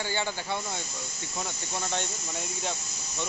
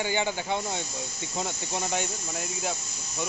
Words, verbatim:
ইয়াটা দেখাও না তিকোনা তিকোনা টাইপের মানে এদিকে